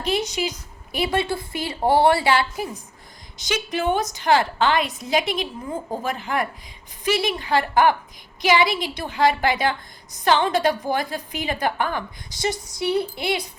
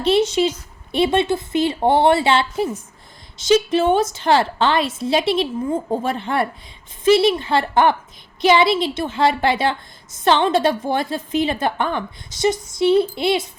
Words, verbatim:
Again she is able to feel all that things. She closed her eyes, letting it move over her, filling her up, carrying into her by the sound of the voice, the feel of the arm. So she is